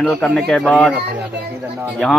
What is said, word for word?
करने के बाद यहाँ